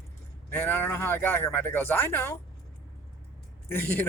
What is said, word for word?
Man, I don't know how I got here. My dad goes, I know. You